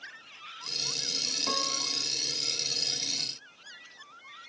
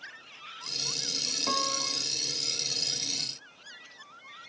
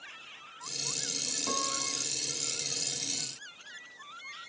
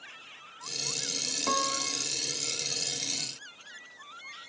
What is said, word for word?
(no speech)